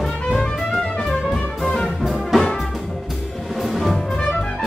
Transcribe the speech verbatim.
(no speech)